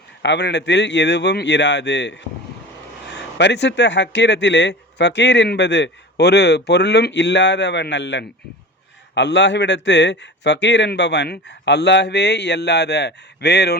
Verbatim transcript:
அவனிடத்தில் எதுவும் இராது. பரிசுத்த ஹக்கீரத்திலே ஃபகீர் என்பது ஒரு பொருளும் இல்லாதவன் அல்லன். அல்லாஹ்விடத்து ஃபகீர் என்பவன் அல்லாஹ்வே அல்லாத வேறொன்று